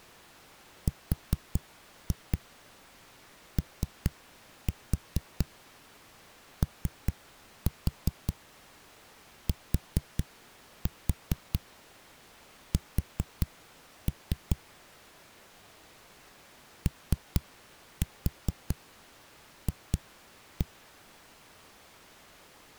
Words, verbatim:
(no speech)